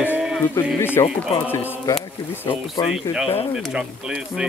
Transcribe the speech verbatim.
Tudo visi okupācijas spēki, visi okupanti ir tēvi.